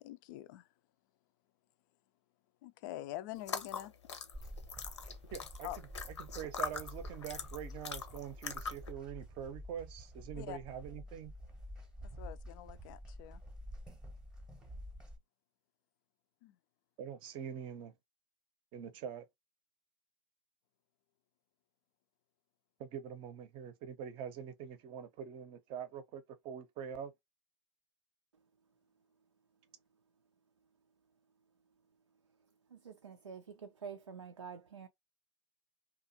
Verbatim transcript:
Thank you. Okay, Evan, are you gonna? Yeah, I oh. can I can pray us out. I was looking back right now. I was going through to see if there were any prayer requests. Does anybody yeah. have anything? That's what I was gonna look at too. I don't see any in the in the chat. I'll give it a moment here. If anybody has anything, if you want to put it in the chat real quick before we pray out. I was just going to say, if you could pray for my godparents.